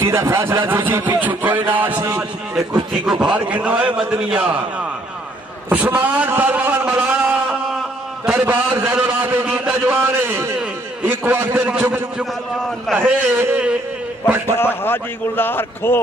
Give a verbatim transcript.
सीधा फैसला तुझी पीछू कोई ना आसी एक कुश्ती को भार के नए मदनिया उस्मान पहलवान मौलाना दरबार ज़ैनुल आबिदीन दा जवान है एक वक्त चुप चुप कहे पट्टा हाजी गुलदार खो